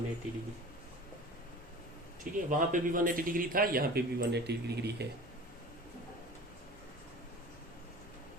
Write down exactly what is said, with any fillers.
एक सौ अस्सी डिग्री। ठीक है, वहां पे भी एक सौ अस्सी डिग्री था, यहाँ पे भी एक सौ अस्सी डिग्री है।